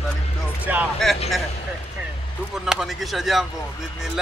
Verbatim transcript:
Tupo tunafanikisha jambo.